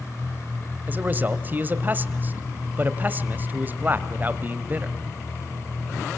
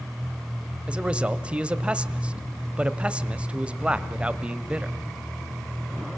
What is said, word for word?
As a result, he is a pessimist, but a pessimist who is black without being bitter.